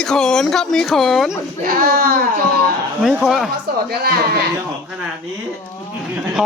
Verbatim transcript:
มีขนครับมีขนมีขนมาสดกันแหละหอมขนาดนี้